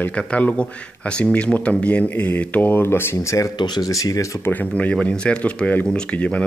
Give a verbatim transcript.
el catálogo. Asimismo también eh, todos los insertos, es decir, estos por ejemplo no llevan insertos, pero hay algunos que llevan